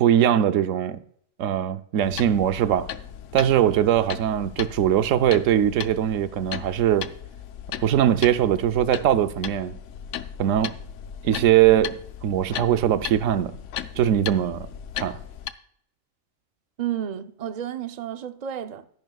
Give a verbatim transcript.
不一样的这种呃两性模式吧。但是我觉得好像就主流社会对于这些东西可能还是不是那么接受的，就是说在道德层面，可能一些模式它会受到批判的，就是你怎么看？嗯，我觉得你说的是对的。